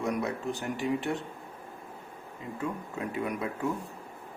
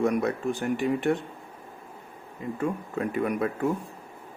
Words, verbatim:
one by two centimeter into twenty-one by two